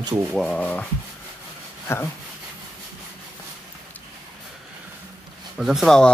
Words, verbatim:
chủ của hãng. Và chăm sóc vào